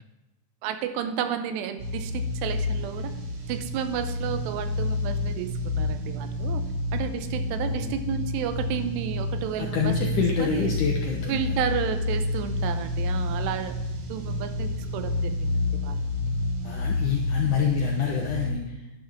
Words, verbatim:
అంటే కొంతమందిని డిస్ట్రిక్ట్ సెలక్షన్‌లో గూడా సిక్స్ మెంబర్స్‌లో ఒక వన్ టూ మెంబర్స్‌నే తీసుకున్నారండి వాళ్ళు. అంటే డిస్ట్రిక్ట్ కదా! డిస్ట్రిక్ట్ నుంచి ఒక టీమ్‌ని ఒక ట్వెల్వ్ అక్కడి నుంచి మెంబర్స్‌ని ఫిల్టర్ తీసుకొని అయ్యి స్టేట్‌కెళ్తారు. ఫిల్టర్ చేస్తూ ఉంటారండి. ఆ! అలా టూ మెంబర్స్‌ని తీసుకోవడం జరిగిందండి వాళ్ళకి. ఆ! ఈ అని మరి మీరన్నారు గదా!